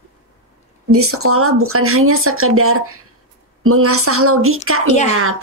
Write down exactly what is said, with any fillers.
di sekolah bukan hanya sekedar mengasah logika ya,